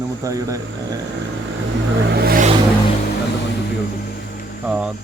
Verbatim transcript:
മുത്തായിയുടെ രണ്ട് പെൺകുട്ടികൾക്കും